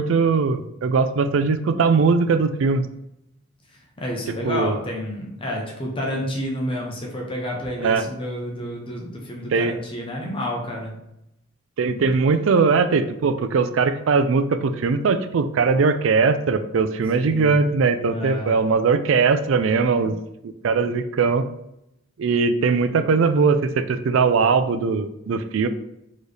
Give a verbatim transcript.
Eu gosto bastante de escutar música dos filmes. É, isso é legal. Tipo, Tem, é, tipo Tarantino mesmo, se você for pegar a playlist é, do, do, do, do filme do tem, Tarantino, é animal, cara. tem, tem muito. É, tem, tipo, porque os caras que fazem música pros filmes são, tipo, cara de orquestra, porque os filmes é Sim. gigantes, né? Então tem é Aham. umas orquestras mesmo, os, os caras zicão. E tem muita coisa boa, assim, se você pesquisar o álbum do, do filme.